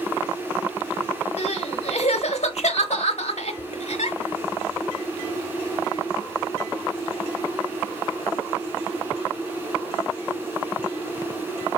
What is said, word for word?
(no speech)